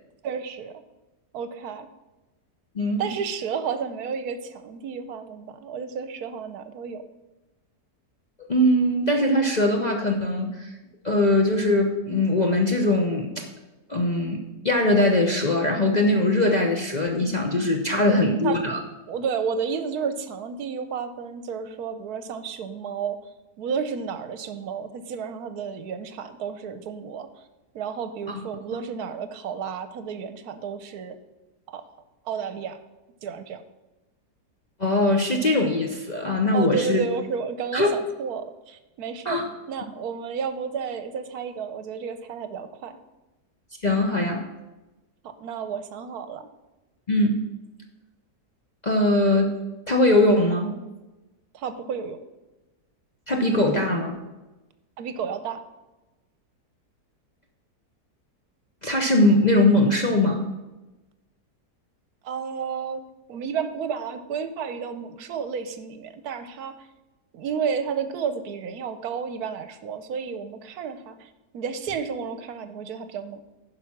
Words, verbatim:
确实，OK。但是嗯，蛇好像没有一个强地划分吧？我就觉得蛇好像哪儿都有。嗯，但是它蛇的话，可能，呃，就是嗯，我们这种，嗯，亚热带的蛇，然后跟那种热带的蛇，你想就是差的很多的。我对我的意思就是强地域划分，就是说，比如说像熊猫，无论是哪儿的熊猫，它基本上它的原产都是中国。然后比如说，无论是哪儿的考拉，它的原产都是澳澳大利亚，基本上这样。哦，是这种意思啊，那哦，我是，对对对，我是我刚刚想错了，没事儿。那我们要不再再猜一个？我觉得这个猜的比较快。行，好呀，好，那我想好了，嗯，呃，它会游泳吗？它不会游泳，它比狗大吗？它比狗要大，它是那种猛兽吗？呃，我们一般不会把它规划于到猛兽类型里面，但是它因为它的个子比人要高，一般来说，所以我们看着它，你在现实生活中看着它，你会觉得它比较猛。